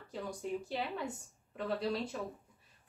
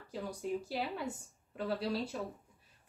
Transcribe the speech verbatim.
que eu não sei o que é, mas provavelmente é o,